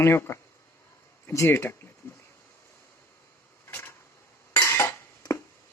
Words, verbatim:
आणि का जिरे टाकले.